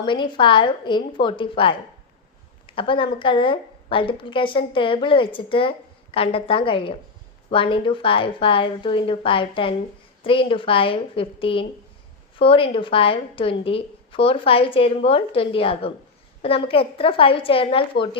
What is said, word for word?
How many five in forty-five? അപ്പോൾ നമുക്കത് multiplication table വെച്ചിട്ട് കണ്ടെത്താൻ കഴിയും. One into five five, two into five ten, three into five fifteen, four into five twenty, four five ചേരുമ്പോൾ twenty ആകും. അപ്പോൾ നമുക്ക് എത്ര ഫൈവ് ചേർന്നാൽ ഫോർട്ടി